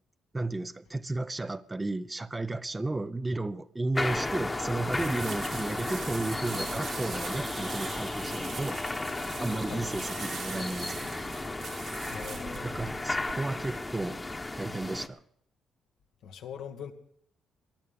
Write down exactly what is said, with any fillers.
なんていうんですか、哲学者だったり社会学者の理論を引用してその場で理論を組み上げてこういう風だからこうだよねっていうふうに回答するのもあんまりいい成績でもらえないんですよ。だからそこは結構大変でした。小論文